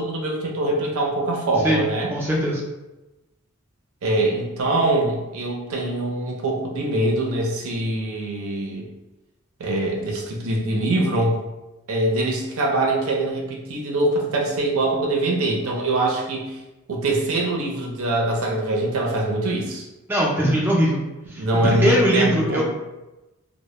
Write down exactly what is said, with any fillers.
mundo meio que tentou replicar um pouco a fórmula, Sim, né? com certeza. É, então, eu tenho um pouco de medo nesse, é, desse tipo de, de livro, é, deles acabarem querendo repetir de novo para tentar ser igual para poder vender. Então, eu acho que o terceiro livro da, da saga Divergente, ela faz muito isso. Não, o terceiro livro é horrível. O Não é primeiro muito. livro, eu,